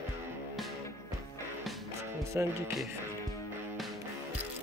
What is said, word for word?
Pensando de que, filho?